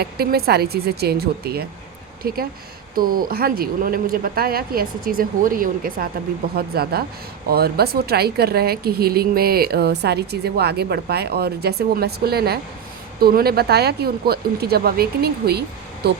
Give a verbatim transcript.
Active में सारी चीज़ें चेंज होती है, ठीक है। तो हाँ जी, उन्होंने मुझे बताया कि ऐसी चीज़ें हो रही है उनके साथ अभी बहुत ज़्यादा, और बस वो ट्राई कर रहे हैं कि हीलिंग में आ, सारी चीज़ें वो आगे बढ़ पाए। और जैसे वो मैस्कुलिन है तो उन्होंने बताया कि उनको उनकी जब अवेकनिंग हुई तो